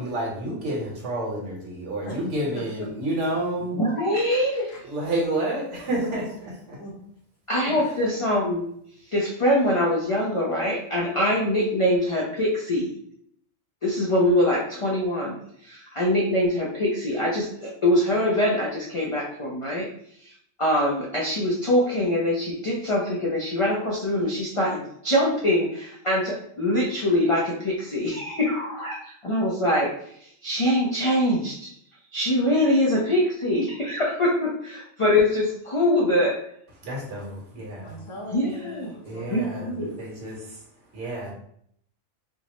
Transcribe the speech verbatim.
like, you giving troll energy, or you giving, you know, Right? like what? I had this um this friend when I was younger, right? And I nicknamed her Pixie. This is when we were like twenty-one. I nicknamed her Pixie. I just it was her event I just came back from, right? Um, and she was talking, and then she did something, and then she ran across the room, and she started jumping and literally like a pixie. And I was like, she ain't changed. She really is a pixie. But it's just cool that That's dope. Yeah. I'm telling yeah, you, for Yeah. real. They just, yeah.